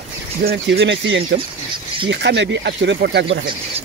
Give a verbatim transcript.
dinañ ci remercier yéen itam ci xame bi ak ci reportage bu rafet bi